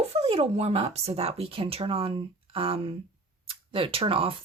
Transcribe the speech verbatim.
hopefully it'll warm up so that we can turn on, um, the, turn off